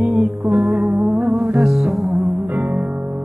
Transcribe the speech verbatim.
Mi corazón